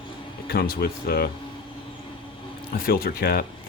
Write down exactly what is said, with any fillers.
It comes with uh, a filter cap,